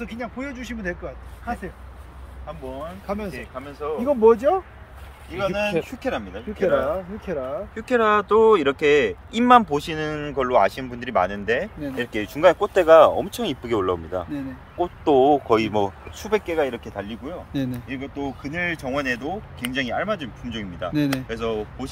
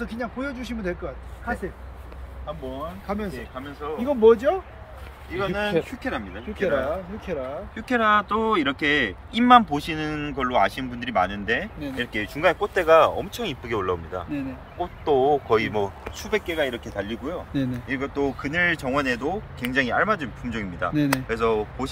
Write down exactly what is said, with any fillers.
그냥 보여주시면 될 것 같아요. 가세요. 네. 한번 가면서. 네, 가면서. 이건 뭐죠? 이거는 휴케, 휴케라입니다. 휴케라. 휴케라. 휴케라도 이렇게 잎만 보시는 걸로 아시는 분들이 많은데 네네. 이렇게 중간에 꽃대가 엄청 이쁘게 올라옵니다. 네네. 꽃도 거의 뭐 수백 개가 이렇게 달리고요. 네네. 이것도 그늘 정원에도 굉장히 알맞은 품종입니다. 네네. 그래서 보시